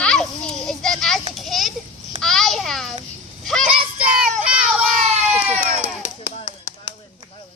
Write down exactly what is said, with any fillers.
I see is that as a kid, I have